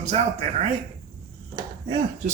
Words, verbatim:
comes out then, right? Yeah, just